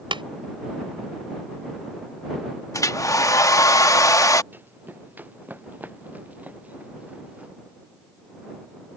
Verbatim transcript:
(no speech)